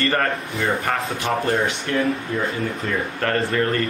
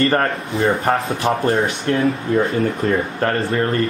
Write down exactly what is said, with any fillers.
See that? We are past the top layer of skin. We are in the clear. That is literally